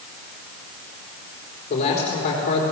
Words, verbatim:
The last and by far